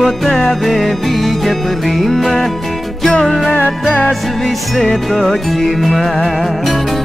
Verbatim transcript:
Ποτέ δεν πήγε πρίμα κι όλα τα σβήσε το κύμα.